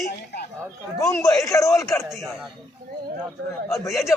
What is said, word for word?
गुम बहिर का रोल करती है। और भैया जब